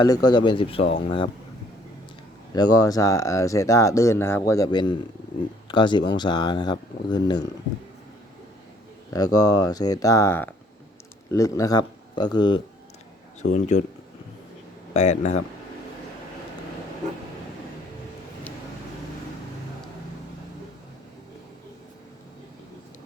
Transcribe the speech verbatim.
ลึกก็จะเป็นสิบสองนะครับแล้วก็เซต้าตื้นนะครับก็จะเป็นเก้าสิบองศานะครับก็คือหนึ่งแล้วก็เซต้าลึกนะครับก็คือ ศูนย์จุดแปด นะครับ